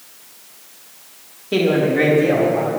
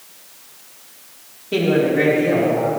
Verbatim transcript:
He learned a great deal about